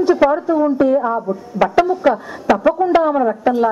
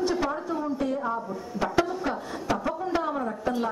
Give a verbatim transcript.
నుంచి పాడుతూ ఉంటే ఆ బట్ట ముక్క తప్పకుండా మన రక్తంలా